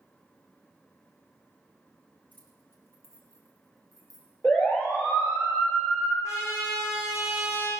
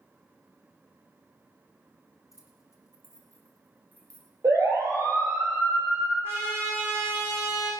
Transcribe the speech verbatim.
(no speech)